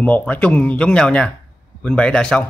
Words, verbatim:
một nó chung giống nhau nha. Bên bảy đã xong.